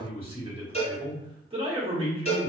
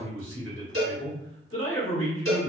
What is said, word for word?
he was seated at the table. "Did I ever meet you in the